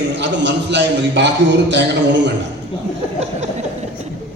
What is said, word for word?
അത് മനസ്സിലായാൽ മതി, ബാക്കി ഒരു തേങ്ങയുടെ മോളും വേണ്ട.